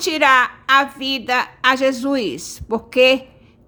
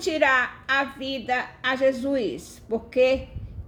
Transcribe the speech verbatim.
tirar a vida a Jesus, porque